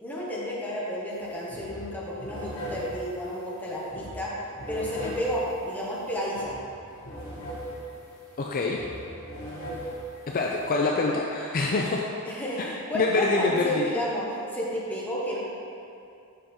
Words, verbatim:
No entendé que ahora aprendí esta canción nunca porque no me gusta el ritmo, no me gusta la pista, pero se me pegó, digamos, es pegadiza. Ok. Espérate, ¿cuál es la pregunta? Me perdí, me perdí. Digamos, se te pegó que